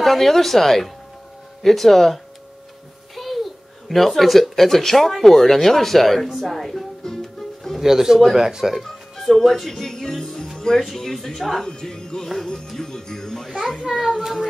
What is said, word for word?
On the other side, it's a no. So it's a it's a chalkboard on the other side. side. The other so side, what, the back side. So what should you use? Where should you use the chalk? That's how